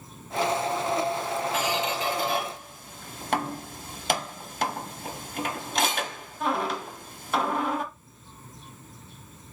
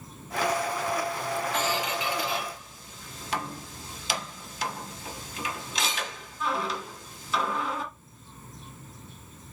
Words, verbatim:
(no speech)